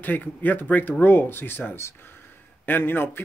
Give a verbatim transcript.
take, you have to break the rules, he says. And, you know,